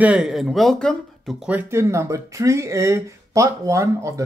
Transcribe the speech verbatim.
Day and welcome to question number three A, part one of the